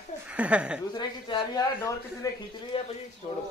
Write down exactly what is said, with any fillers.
दूसरे की चाबी है, डोर किसी ने खींच ली है, छोड़ो।